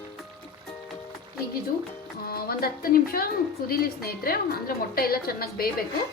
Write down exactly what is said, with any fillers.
ಈಗಿದು ಒಂದು ಹತ್ತು ನಿಮಿಷ ಕುದೀಲಿ ಸ್ನೇಹಿತರೆ. ಅಂದರೆ ಮೊಟ್ಟೆ ಎಲ್ಲ ಚೆನ್ನಾಗಿ ಬೇಯಬೇಕು.